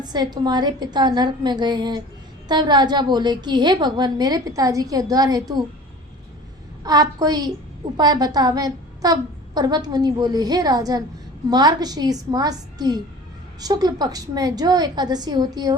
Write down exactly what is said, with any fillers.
से तुम्हारे पिता नरक में गए हैं। तब राजा बोले कि हे भगवान, मेरे पिताजी के उद्धार हेतु आप कोई उपाय बतावें। तब पर्वत मुनि बोले, हे राजन, मार्गशीर्ष मास की शुक्ल पक्ष में जो एकादशी होती है